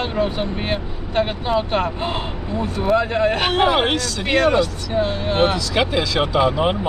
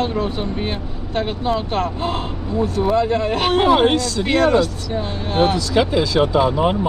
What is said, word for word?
Aizbraucam bija, tagad nav tā, mūsu vaļā, jā. Jā, viss ir ierasts. Jā, jā. Nu, tu skaties jau tā normāli.